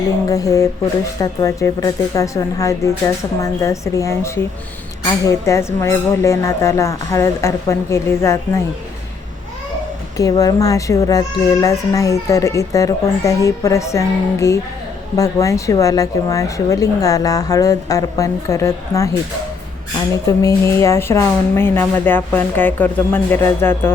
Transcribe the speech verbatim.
लिंग हे पुरुष तत्वाचे प्रतीक असून हळदीचा संबंध स्त्रियांशी आहे. त्याचमुळे भोलेनाथाला हळद अर्पण केली जात नाही. केवळ महाशिवरात्रीलाच नाही तर इतर कोणत्याही प्रसंगी भगवान शिवाला किंवा शिवलिंगाला हळद अर्पण करत नाहीत. आणि तुम्हीही या श्रावण महिन्यामध्ये आपण काय करतो, मंदिरात जातो,